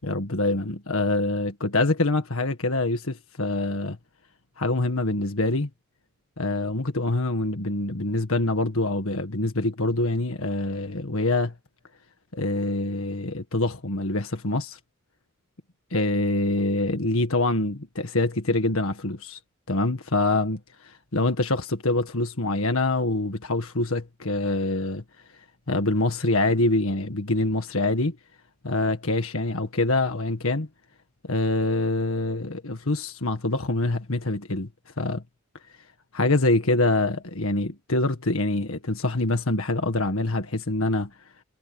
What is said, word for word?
يا رب دايما. آه كنت عايز اكلمك في حاجه كده يا يوسف. آه حاجه مهمه بالنسبه لي. آه وممكن تبقى مهمه من- بن- بالنسبه لنا برضو او ب- بالنسبه ليك برضو يعني آه وهي آه التضخم اللي بيحصل في مصر. آه ليه طبعا تأثيرات كتيرة جدا على الفلوس. تمام. فلو انت شخص بتقبض فلوس معينة وبتحوش فلوسك آه آه، بالمصري عادي، ب- يعني بالجنيه المصري عادي، آه كاش يعني او كده او ايا كان. آه فلوس مع التضخم منها قيمتها بتقل. فحاجة زي كده يعني تقدر ت- يعني تنصحني مثلا بحاجة اقدر اعملها بحيث ان انا